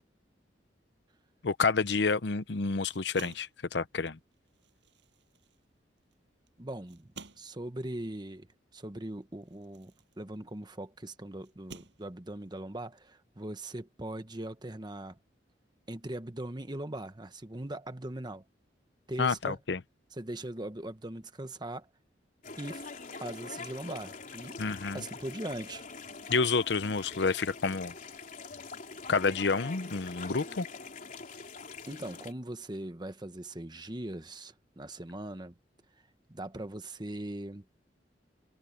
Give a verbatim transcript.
Ou cada dia um, um músculo diferente que você tá querendo? Bom, sobre, sobre o, o- o- levando como foco a questão do, do, do abdômen e da lombar, você pode alternar entre abdômen e lombar. A segunda, abdominal. Ah, tá, Terça, ok. você deixa o ab- o abdômen descansar e faz esse de lombar. E Uhum. assim por diante. E os outros músculos? Aí fica como cada dia um, um, um grupo? Então, como você vai fazer seis dias na semana, dá para você